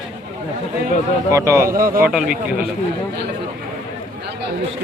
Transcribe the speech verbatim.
পটল পটল বিক্রি হলো।